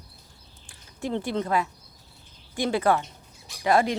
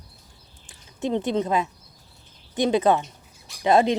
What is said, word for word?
จิ้มจิ้มเข้าไปจิ้มไปก่อนเดี๋ยวเอาดิน